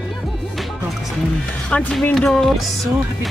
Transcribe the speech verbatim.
Auntie Ringo, so happy